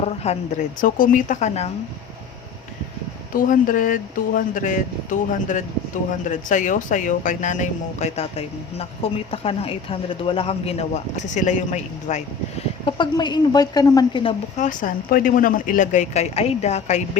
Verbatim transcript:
hundred. So, kumita ka ng two hundred, two hundred, two hundred, two hundred. Sa'yo, sa'yo, kay nanay mo, kay tatay mo. Nakumita ka ng eight hundred, wala kang ginawa. Kasi sila yung may invite. Kapag may invite ka naman kinabukasan, pwede mo naman ilagay kay Aida, kay